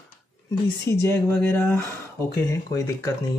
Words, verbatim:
DC Jack वगैरह okay है, कोई दिक्कत नहीं।